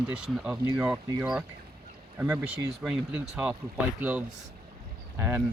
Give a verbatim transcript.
edition of New York, New York. I remember she was wearing a blue top with white gloves. Um,